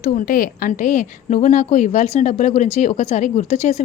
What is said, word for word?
ఉంటే అంటే నువ్వు నాకు ఇవ్వాల్సిన డబ్బుల గురించి ఒకసారి గుర్తు చేసి